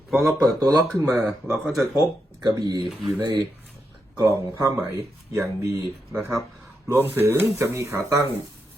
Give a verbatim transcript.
พอเราเปิดตัวล็อกขึ้นมาเราก็จะพบกระบี่อยู่ในกล่องผ้าไหมอย่างดีนะครับรวมถึงจะมีขาตั้ง